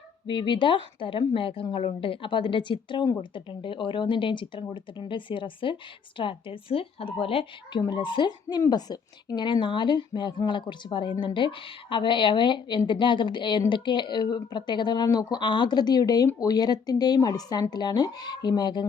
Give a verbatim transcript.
വിവിധ തരം മേഘങ്ങളുണ്ട്. അപ്പോൾ അതിൻ്റെ ചിത്രവും കൊടുത്തിട്ടുണ്ട്, ഓരോന്നിൻ്റെയും ചിത്രം കൊടുത്തിട്ടുണ്ട്. സിറസ്, സ്ട്രാറ്റസ്, അതുപോലെ ക്യുമുലസ്, നിംബസ്, ഇങ്ങനെ നാല് മേഘങ്ങളെക്കുറിച്ച് പറയുന്നുണ്ട്. അവ അവ എന്തിൻ്റെ ആകൃതി, എന്തൊക്കെ പ്രത്യേകതകളാണെന്ന് നോക്കൂ. ആകൃതിയുടെയും ഉയരത്തിൻ്റെയും അടിസ്ഥാനത്തിലാണ് ഈ മേഘങ്ങൾ